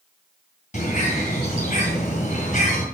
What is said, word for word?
(no speech)